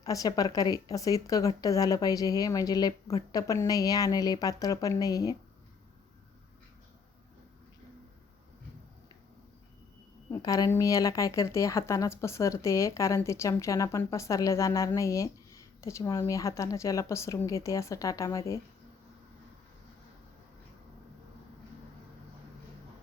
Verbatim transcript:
अशा प्रकारे असं इतकं घट्ट झालं पाहिजे हे, म्हणजे लय घट्ट पण नाही आहे आणि लय पातळ पण नाही आहे. कारण मी याला काय करते, हातानंच पसरते, कारण ते चमच्यानं पण पसरलं जाणार नाही आहे. त्याच्यामुळे मी हातानंच याला पसरून घेते असं ताटामध्ये.